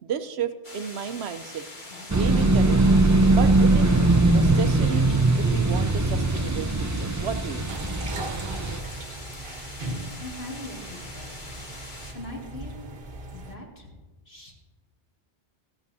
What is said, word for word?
This shift in my mindset may be temporary, but it is necessary if we want a sustainable future. What do you think? I highly agree. And I feel that sh-